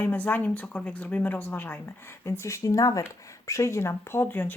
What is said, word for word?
Zanim cokolwiek zrobimy, rozważajmy. Więc jeśli nawet przyjdzie nam podjąć